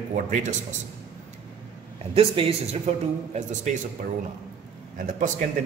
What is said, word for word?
quadratus pus. And this space is referred to as the space of Parona. And the pus can then